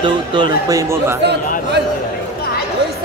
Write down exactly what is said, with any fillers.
ตัวตัวหนึ่งปีหมดป่ะ